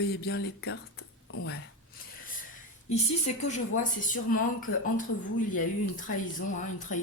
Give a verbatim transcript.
Vous voyez bien les cartes? Ouais. Ici, ce que je vois, c'est sûrement qu'entre vous, il y a eu une trahison, hein, une trahison.